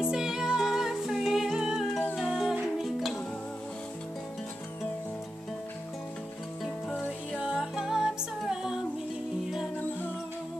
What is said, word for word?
easier for you to let me go. You put your arms around me and I'm home.